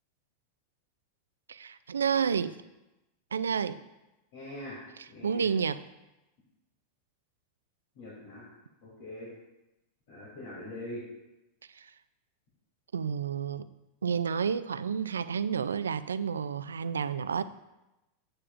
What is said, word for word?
Anh ơi, anh ơi, muốn đi Nhật. Nhật hả? Ok. Ờ, khi nào định đi? Ừm, nghe nói khoảng hai tháng nữa là tới mùa hoa anh đào nở.